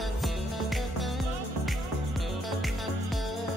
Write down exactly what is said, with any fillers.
(no speech)